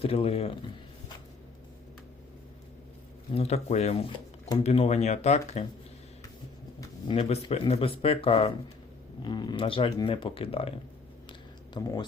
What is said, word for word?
Стріли, ну такої, комбіновані атаки. Небезпека, небезпека, на жаль, не покидає. Тому ось